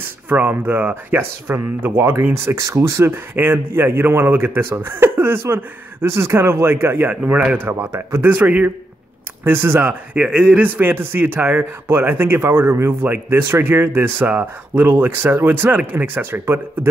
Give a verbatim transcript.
from the, yes, from the Walgreens exclusive. And yeah, you don't want to look at this one. This one, this is kind of like, uh, yeah, we're not going to talk about that. But this right here, this is, uh, yeah, it, it is fantasy attire, but I think if I were to remove like this right here, this uh, little accessory, well, it's not an accessory, but